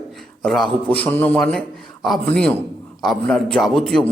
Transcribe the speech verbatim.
রাহু প্রসন্ন মানে আপনিও আপনার যাবতীয়